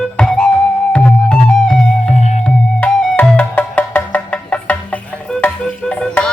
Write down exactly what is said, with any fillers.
(no speech)